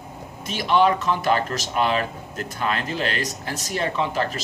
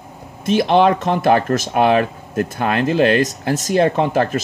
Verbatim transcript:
T R contactors are the time delays and C R contactors